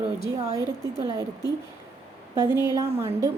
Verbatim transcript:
ரோஜி ஆயிரத்தி தொள்ளாயிரத்தி பதினேழாம் ஆண்டு